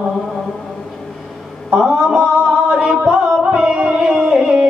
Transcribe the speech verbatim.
আমার পাপে